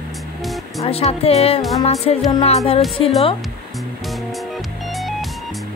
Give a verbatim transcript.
আর সাথে মাছের জন্য আধারও ছিল।